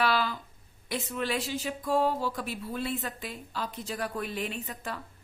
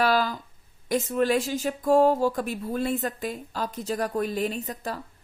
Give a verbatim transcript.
इस रिलेशनशिप को वो कभी भूल नहीं सकते, आपकी जगह कोई ले नहीं सकता।